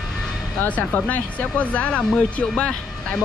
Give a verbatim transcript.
À, sản phẩm này sẽ có giá là mười triệu ba tại